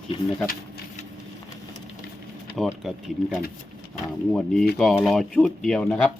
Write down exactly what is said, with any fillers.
ถิ่นนะครับทอดกฐินกันงวดนี้ก็รอชุดเดียวนะครับ